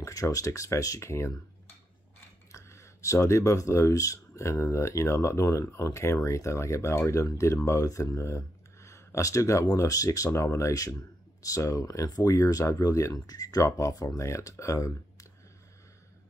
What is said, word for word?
control stick as fast as you can. So I did both of those, and then, uh, you know, I'm not doing it on camera or anything like that, but I already done, did them both, and uh, I still got one oh six on nomination. So in four years, I really didn't drop off on that. Um,